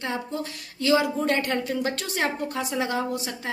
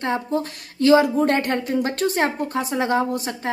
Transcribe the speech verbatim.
आपको। You are good at helping, बच्चों से आपको खासा लगाव हो सकता है।